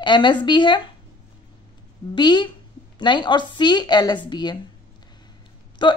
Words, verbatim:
M S B है, B नहीं और सी एल एस बी है। तो